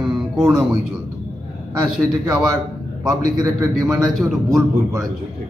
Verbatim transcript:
করুণাময়ী চলতো। হ্যাঁ, সেটাকে আবার পাবলিকের একটা ডিমান্ড আছে ওটা ভুল ভুল করার জন্য।